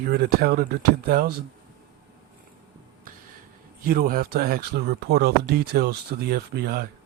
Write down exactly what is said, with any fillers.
You're in a town under ten thousand. You don't have to actually report all the details to the F B I.